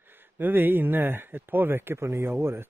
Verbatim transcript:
Nu är vi inne ett par veckor på nya året.